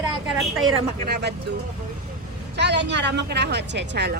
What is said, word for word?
કરતા રમકડા બધું ચાલો અહીંયા રમકડા હોત છે ચાલો